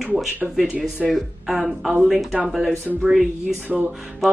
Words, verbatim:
to watch a video, so um, I'll link down below some really useful